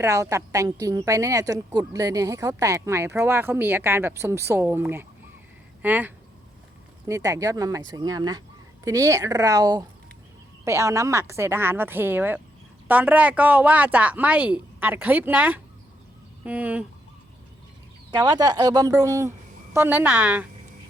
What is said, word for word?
เราตัดแต่งกิ่งไปเนี่ยจนกุดเลยเนี่ยให้เขาแตกใหม่เพราะว่าเขามีอาการแบบโทรมๆไงฮะนี่แตกยอดมาใหม่สวยงามนะทีนี้เราไปเอาน้ำหมักเศษอาหารมาเทไว้ตอนแรกก็ว่าจะไม่อัดคลิปนะอืมกะว่าจะเออบำรุงต้นน้อยนา